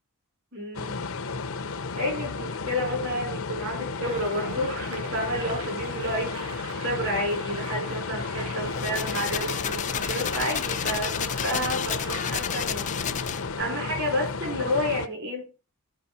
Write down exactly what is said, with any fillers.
ايه المشكلة مثلا يكون عندك خبرة برضه فاهمة اللي هو تديك اللي هو ايه خبرة عادي لحد مثلا كده بتاع مع ناس عادي فتبقى أهم حاجة بس اللي هو يعني ايه